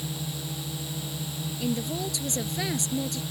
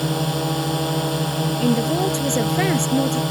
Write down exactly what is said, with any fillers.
In the vault was a vast